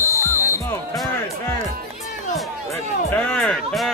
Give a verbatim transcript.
Come on, turn, turn. Turn, turn.